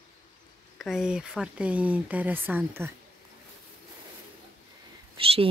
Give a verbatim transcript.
că e foarte interesantă. Și